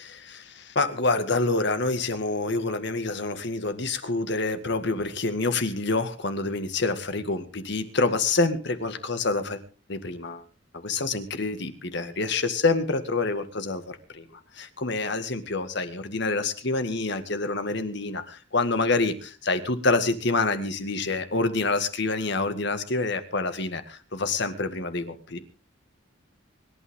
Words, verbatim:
Ma guarda, allora noi siamo io con la mia amica sono finito a discutere proprio perché mio figlio, quando deve iniziare a fare i compiti, trova sempre qualcosa da fare prima. Ma questa cosa è incredibile, riesce sempre a trovare qualcosa da far prima. Come ad esempio, sai, ordinare la scrivania, chiedere una merendina, quando magari, sai, tutta la settimana gli si dice: "Ordina la scrivania, ordina la scrivania" e poi alla fine lo fa sempre prima dei compiti.